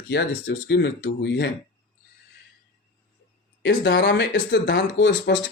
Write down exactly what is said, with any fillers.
किया जिससे उसकी मृत्यु हुई है। इस धारा में इस सिद्धांत को स्पष्ट